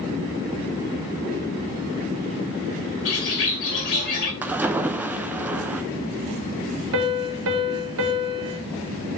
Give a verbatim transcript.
(no speech)